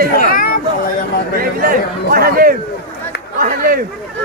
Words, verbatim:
What's his name? What's his name?